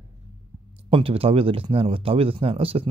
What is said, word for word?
قمت بتعويض الاثنان والتعويض اثنان أس اثنان